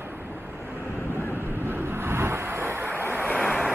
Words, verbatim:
(no speech)